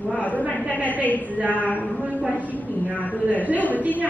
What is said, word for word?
哇，就让你带带被子啊，然后会关心你啊，对不对？所以我们尽量。